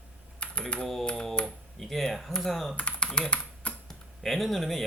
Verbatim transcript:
그리고 이게 항상 이게 n을 누르면